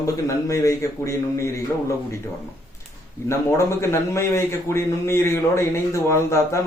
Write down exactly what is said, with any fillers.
உடம்புக்கு நன்மை வைக்கக்கூடிய நுண்ணுயிரிகளை உள்ள கூட்டிட்டு வரணும். நம்ம உடம்புக்கு நன்மை வைக்கக்கூடிய நுண்ணுயிரிகளோட இணைந்து வாழ்ந்தா தான்